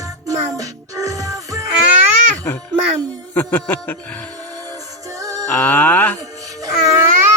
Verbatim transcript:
Mom. Ah. Mom. Ah.